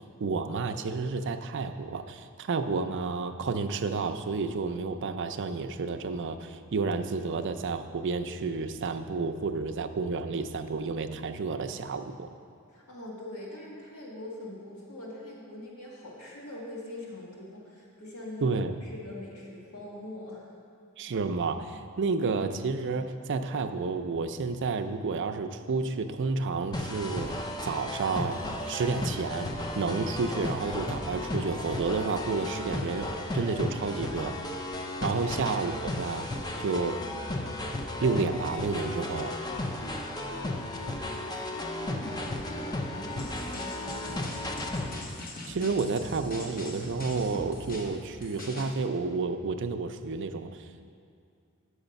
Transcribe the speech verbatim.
我嘛，其实是在泰国，泰国嘛靠近赤道，所以就没有办法像你似的这么悠然自得的在湖边去散步，或者是在公园里散步，因为太热了下午。哦，对，但是泰国很不错，泰国那边好吃的会非常多，不像英国对，是个美食荒漠。是吗？那个，其实，在泰国，我现在如果要是出去，通常是早上十点前能出去，然后就赶快出去，否则的话，过了十点钟，真的就超级热。然后下午的话，就六点吧，六点之后。其实我在泰国有的时候就去喝咖啡，我我我真的我属于那种